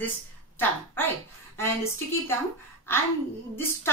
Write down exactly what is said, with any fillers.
this tongue, right? And sticky tongue, and this tongue